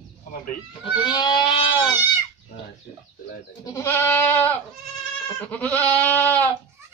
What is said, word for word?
Không hợp lý. Rồi, tự lên.